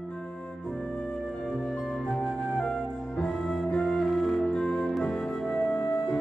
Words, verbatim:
(no speech)